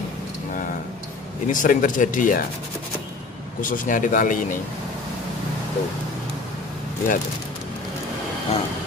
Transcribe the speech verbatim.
Nah, ini sering terjadi ya, khususnya di tali ini. Tuh, lihat tuh. Nah,